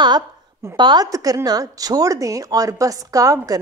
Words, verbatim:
आप बात करना छोड़ दें और बस काम करना